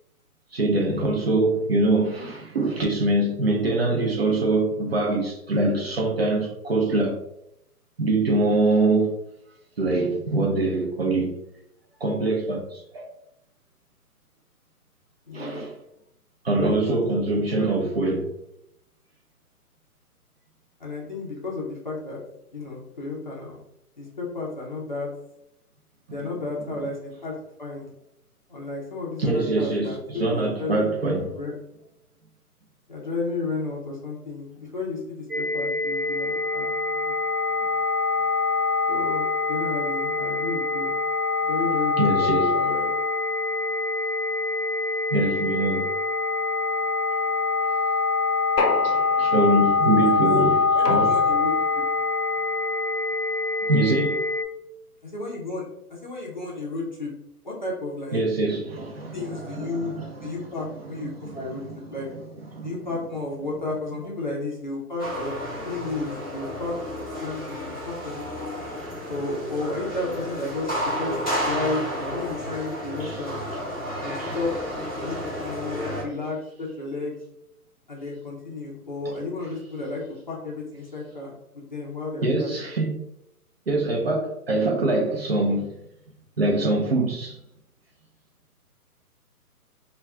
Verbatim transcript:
said that also, you know, this main- maintenance is also varies, like sometimes costly due to more, like what they call it, complex parts, and also consumption of fuel. And I think because of the fact that, you know, Toyota now, the spare parts are not that, they're not that, how will I say it, hard to find. Unlike some of these other Yes, yes, cars yes. that It's maybe not you're that hard to driving find. Re- you're driving Renault or something, before you see the spare parts, you'll be like, ah, omo. So generally, I agree with you. Very, very, very Yes, yes, practical word. yes. You know, so So when you beautiful when you go on stuff. a road trip, You see? I say when you go on, I say when you go on a road trip, what type of like Yes, yes. things do you do you pack when you go for a road trip? Like, do you pack more of water? Because some people like this, they will pack like Pringles, they will pack chips, they will pack everything. Or or are you the type of person that just focus on drive, and when it's time to restaurant, you stop, take a little more, relax, stretch your legs, and then continue? Or are you one of those people that like to pack everything inside car with them while they are Yes. traveling? Yes, I pack I pack like some like some foods.